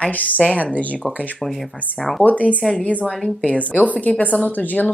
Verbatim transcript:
as cerdas de qualquer esponjinha facial potencializam a limpeza. Eu fiquei pensando outro dia no